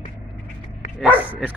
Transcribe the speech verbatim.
es, es